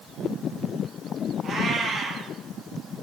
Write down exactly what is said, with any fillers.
(no speech)